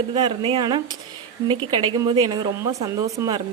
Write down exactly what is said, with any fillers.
இதுதான் இருந்தேன். ஆனால் இன்றைக்கி கிடைக்கும் போது எனக்கு ரொம்ப சந்தோஷமாக இருந்தது.